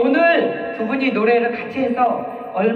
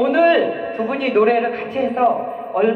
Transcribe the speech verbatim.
오늘 두 분이 노래를 같이 해서